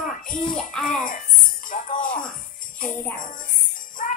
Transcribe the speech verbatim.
He adds potatoes.